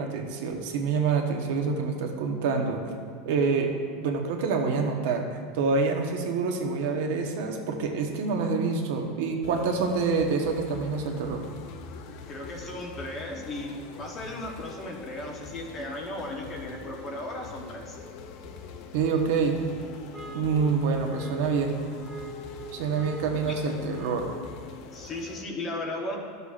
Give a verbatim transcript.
atención, sí me llama la atención eso que me estás contando. Eh, bueno, creo que la voy a anotar. Todavía no estoy seguro si voy a ver esas, porque es que no las he visto. ¿Y cuántas son de, de esos de Caminos al Terror? Creo que son tres y va a salir una próxima entrega, no sé si este año o el año que viene, pero por ahora son tres. Sí, ok. Mm, bueno, pues suena bien. Suena bien Caminos al Terror. Sí, sí, sí, y la verdad, bueno,